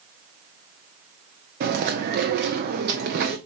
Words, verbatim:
(no speech)